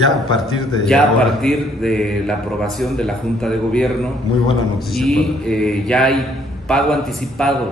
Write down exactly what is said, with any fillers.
Ya a partir de ya a partir de la aprobación de la Junta de Gobierno. Muy buena noticia. Y eh, ya hay pago anticipado